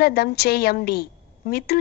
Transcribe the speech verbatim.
దమ్ చేయండి. మిత్రులారా,